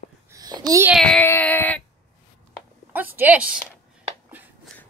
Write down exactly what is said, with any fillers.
Yeah! What's this?